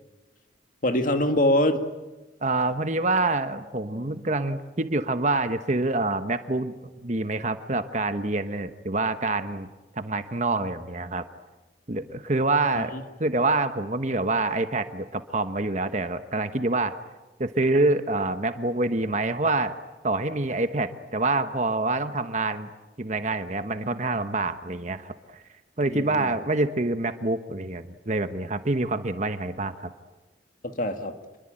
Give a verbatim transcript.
สวัสดีครับน้องโบ๊ทเอ่อพอดีว่าผมกำลังคิดอยู่ครับว่าจะซื้อเอ่อ MacBook ดีไหมครับสำหรับการเรียนเนี่ยหรือว่าการทำงานข้างนอกอะไรแบบเนี้ยครับหรือคือว่าอืมคือแต่ว่าผมก็มีแบบว่า iPad กับคอมมาอยู่แล้วแต่กำลังคิดอยู่ว่าจะซื้อเอ่อ MacBook ไว้ดีไหมเพราะว่าต่อให้มี iPad แต่ว่าพอว่าต้องทำงานพิมพ์รายงานอย่างเนี้ยมันค่อนข้างลำบากอะไรเงี้ยครับก็เลยคิดว่าอืมว่าจะซื้อ MacBook อะไรเงี้ยอะไรแบบนี้ครับพี่มีความเห็นว่ายังไงบ้างครับเข้าใจครับ